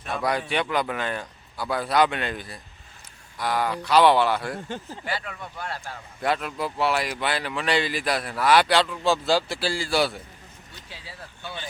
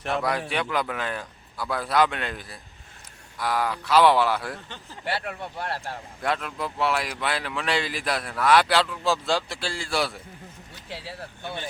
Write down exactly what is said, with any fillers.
આ ભાઈ થેપલા બનાવ્યા, આ ભાઈ ચા બનાવી છે, આ ખાવા વાળા છે પેટ્રોલ પંપ વાળા તારા પેટ્રોલ પંપ વાળા એ ભાઈને મનાવી લીધા છે ને આ પેટ્રોલ પંપ જપ્ત કરી લીધો છે.